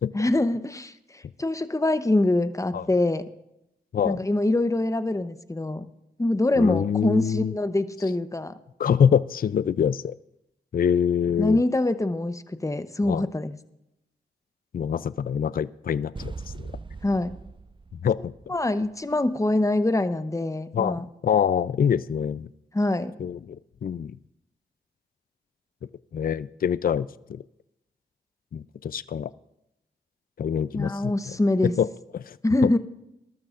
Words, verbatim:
朝食バイキングがあっはて、なんかは今いろいろ選べるんですけど、もうどれうーも渾身ん。の出来というか、しんどできますね。ええ何食べても美味しくて、すごかったはです。い。もう朝からお腹いっぱいになっちゃうやつですね。はい。まあ、いちまん超えないぐらいなんで、あ、まああ、いいですね。あ、はい。ちょうど。うん。ね、行ってみたい。ちょっと、もう今年から来年行きいやー、ますんで。おすすめです。